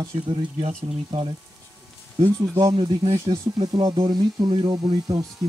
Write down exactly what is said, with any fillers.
și dărâi viații lumii tale. Însuți, Doamne, odihnește sufletul adormitului robului Tău,